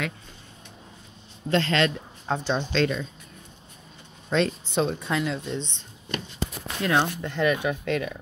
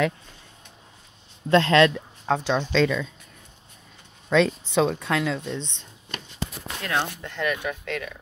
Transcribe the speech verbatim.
the head of Darth Vader, right? So it kind of is, you know, the head of Darth Vader.